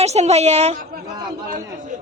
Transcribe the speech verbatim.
ভাইয়া।